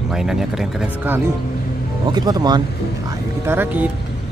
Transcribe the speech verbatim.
Mainannya keren-keren sekali. Oke teman-teman, ayo kita rakit.